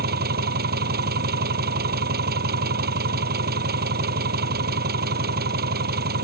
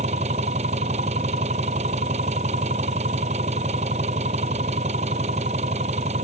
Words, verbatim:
(no speech)